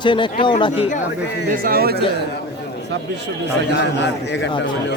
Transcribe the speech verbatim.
একটাও নাকি